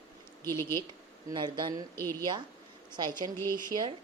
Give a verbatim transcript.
Gilgit, northern area, Sichuan Glacier,